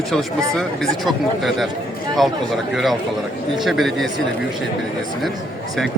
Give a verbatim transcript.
Çalışması bizi çok mutlu eder halk olarak, yöre halk olarak. İlçe belediyesiyle Büyükşehir Belediyesi'nin senkron